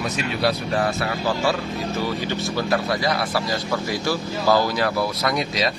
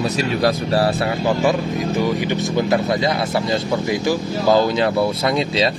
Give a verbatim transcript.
Mesin juga sudah sangat kotor, itu hidup sebentar saja asapnya seperti itu, baunya bau sangit ya.